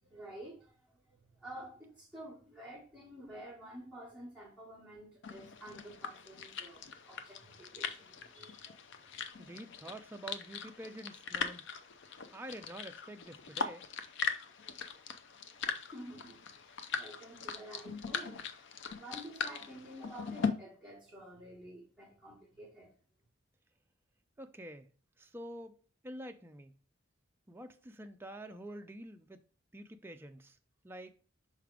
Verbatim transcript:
right? Uh, it's the weird thing where one person's empowerment is another person's uh, objectification. Deep thoughts about beauty pageants, man. I did not expect this today. Welcome to the rabbit hole. Once you start thinking about it, it gets uh, really very complicated. Okay, so enlighten me. What's this entire whole deal with beauty pageants? Like,